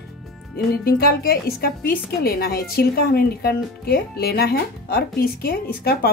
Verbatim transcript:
निकाल के इसका पीस के लेना है, छिलका हमें निकाल के लेना है और पीस के इसका